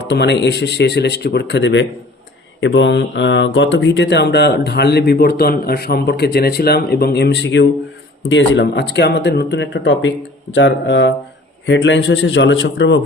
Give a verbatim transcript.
বর্তমানে এসে সে এসএলএসটি পরীক্ষা দেবে। এবং গত ভিডিওতে আমরা ঢালের বিবর্তন সম্পর্কে জেনেছিলাম এবং এমসিকিউ দিয়েছিলাম। আজকে আমাদের নতুন একটা টপিক, যার হেডলাইন্স হয়েছে জলচক্র বা